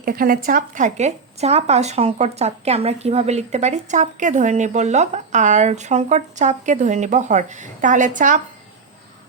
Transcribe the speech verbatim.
এখানে চাপ থাকে, চাপ আর সংকট চাপকে আমরা কিভাবে লিখতে পারি? চাপকে ধরে নিব লব আর সংকট চাপকে ধরে নিব হর। তাহলে চাপ